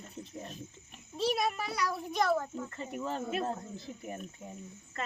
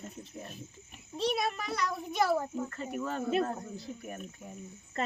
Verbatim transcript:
दिन मला जेवत खाती वाळून शिट्टी आमची